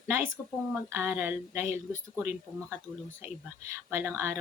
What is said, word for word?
Nais ko pong mag-aral dahil gusto ko rin pong makatulong sa iba. Balang araw